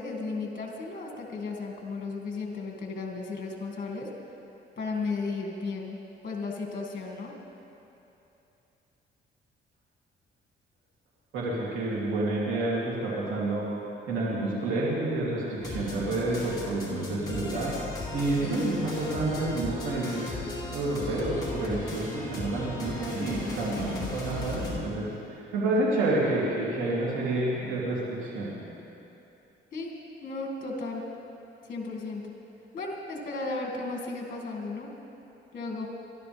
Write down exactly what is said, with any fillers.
es limitárselo hasta que ya sean como lo suficientemente grandes y responsables para medir bien pues la situación, ¿no? Parece que es buena idea lo que está pasando en algunos colegios de restricción de redes o productos del celular. Y eso es una cosa en algunos países europeos, por ejemplo, que tienen la y también pasando. Entonces, me parece chévere que, que hay una serie de restricciones. Sí, no, total, cien por ciento. Bueno, esperar a ver qué más sigue pasando, ¿no? Luego